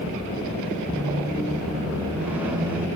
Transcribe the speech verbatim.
(no speech)